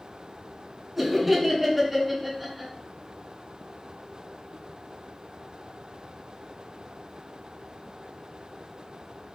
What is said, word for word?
(no speech)